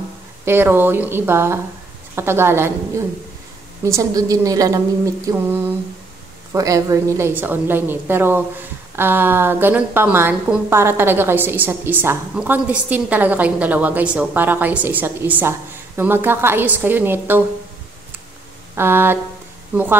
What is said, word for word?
Pero yung iba, sa katagalan, yun. Minsan doon din nila namimit yung forever nila eh, sa online eh. Pero, uh, ganun pa man, kung para talaga kayo sa isa't isa, mukhang destined talaga kayong dalawa guys, so para kayo sa isa't isa. Nung magkakaayos kayo nito, at uh, mukhang